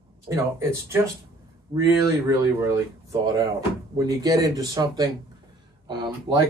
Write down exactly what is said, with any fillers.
you know, it's just really, really, really thought out. When you get into something um, like